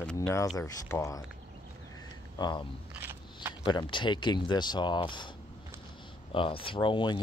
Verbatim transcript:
Another spot. Um, but I'm taking this off, uh, throwing